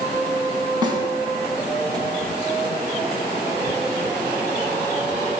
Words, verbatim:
(no speech)